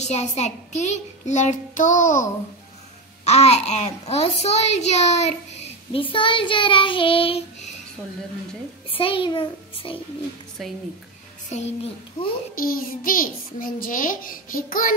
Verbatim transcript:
देशासाठी लढतो. I am a soldier. Me soldier आहे. सोल्जर म्हणजे सैनिक. सैनिक सैनिक सैनिक. हू इज दिस म्हणजे हे कोण